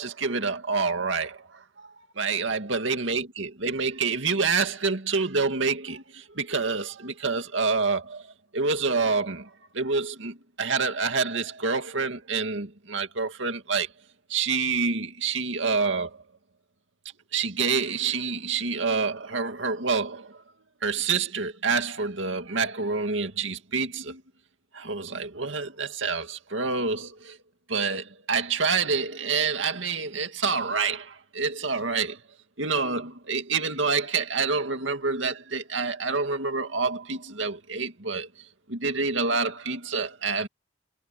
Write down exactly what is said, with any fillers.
just give it a all right. Like, like, but they make it. They make it. If you ask them to, they'll make it because because uh, it was um, it was. I had a I had this girlfriend, and my girlfriend like she she uh she gave she she uh her her well her sister asked for the macaroni and cheese pizza. I was like, what? That sounds gross, but I tried it, and I mean, it's all right. It's all right. You know, even though I can't, I don't remember that. Day, I I don't remember all the pizza that we ate, but we did eat a lot of pizza, and